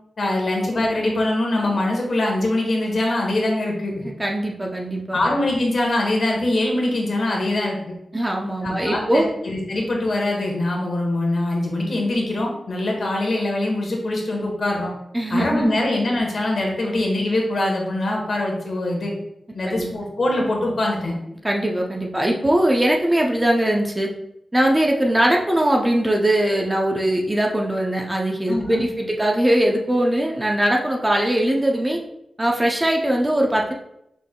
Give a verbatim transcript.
அ lunch bag ready பண்ணணும். நம்ம மனசுக்குள்ள அஞ்சு மணிக்கு எந்திரிச்சாலும் அதே தாங்க இருக்கு. கண்டிப்பா, கண்டிப்பா. ஆறு மணிக்கு எந்திரிச்சாலும் அதே தான் இருக்கு. ஏழு மணிக்கு எந்திரிச்சாலும் அதே தான் இருக்கு. ஆமா, ஆமா. நான் இப்போ பார்த்தேன். இது சரிப்பட்டு வராது. நாம ஒரு ம அஞ்சு மணிக்கு எந்திரிக்கிறோம். நல்ல காலையில எல்லா வேலையும் முடிச்சுட்டு, குளிச்சுட்டு வந்து உட்கார்றோம். அரை மணி நேரம் என்ன நினைச்சாலும் அந்த இடத்த விட்டு எந்திரிக்கவே கூடாது அப்டின்னா உட்கார வச்சு இது என்னது ஸ்போ கண்டிப்பா. போர்ட்ல போட்டு உட்காந்துட்டேன். கண்டிப்பா, கண்டிப்பா. இப்போ எனக்குமே அப்படிதாங்க இருந்துச்சு. நான் வந்து எனக்கு நடக்கணும் அப்படின்றது நான் ஒரு இதா கொண்டு வந்தேன். அது ஹெல்த் ம்ஹ்ம். பெனிஃபிட்டுக்காகயோ எதுக்கோ ஒண்ணு நான் நடக்கணும். காலையில எழுந்ததுமே அ ஃப்ரெஷ் ஆயிட்டு வந்து ஒரு பத்து